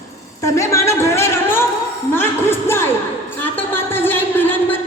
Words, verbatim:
તમે માનો ઘોડો રમો, માં ખુશ થાય. આ તો માતાજી આ મિલનમાં